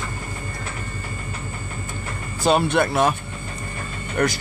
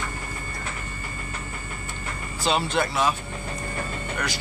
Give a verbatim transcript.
So I'm jetting off. There's